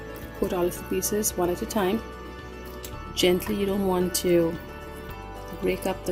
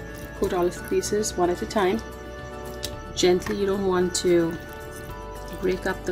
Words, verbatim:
Put all of the pieces one at a time. Gently, you don't want to break up the